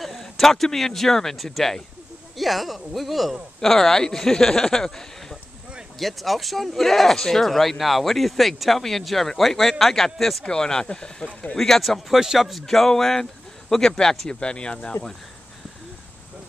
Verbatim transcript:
Talk to me in German today. Yeah, we will. All right. Jetzt auch schon? Oder yeah, sure, right now. What do you think? Tell me in German. Wait, wait, I got this going on. We got some push-ups going. We'll get back to you, Benny, on that one.